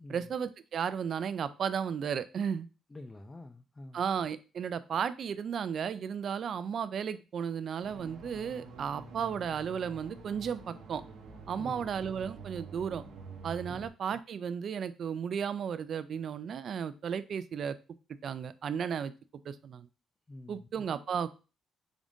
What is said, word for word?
ம். பிரசவத்துக்கு யார் வந்தான்னா, எங்க அப்பா தான் வந்தாரு. அப்டிங்களா? ஆ. ஆ என்னோட பாட்டி இருந்தாங்க. இருந்தாலும் அம்மா வேலைக்கு போனதுனால வந்து, அப்பாவோட அலுவலகம் வந்து கொஞ்சம் பக்கம். ம். அம்மாவோட அலுவலகம் கொஞ்சம் தூரம். அதனால பாட்டி வந்து எனக்கு முடியாம வருது அப்டின்னோனே, தொலைபேசியில கூப்ட்டுட்டாங்க. அண்ணன வச்சு கூப்பிட சொன்னாங்க. ம். கூப்ட்டு உங்க அப்பா